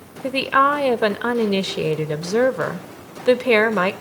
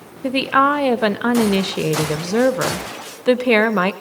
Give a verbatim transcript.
To the eye of an uninitiated observer, the pair might